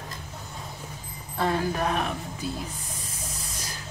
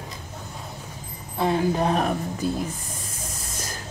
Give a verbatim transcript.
and I have these